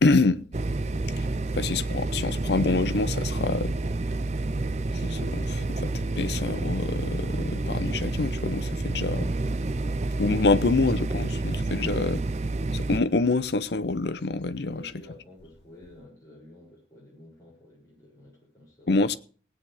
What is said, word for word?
Bah, si, si on se prend un bon logement, ça sera... On va te payer cent euros euh, par nuit chacun, tu vois, donc ça fait déjà... Ou un peu moins, je pense. Ça fait déjà... Au, au moins cinq cents euros le logement, on va dire, à chacun. Au moins